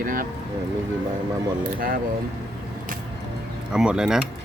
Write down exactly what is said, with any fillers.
นะครับมีกี่ใบมาหมดเลยครับผมเอาหมดเลยนะ